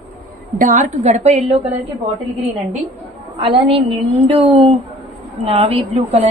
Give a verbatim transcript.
Dark గడప yellow colour కి bottle green అండి. అలానే నిండు నావీ బ్లూ కలర్